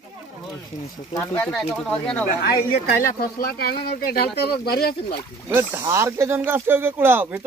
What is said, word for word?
ये कैला खसला का ढालते वक्त भारी धार के जन का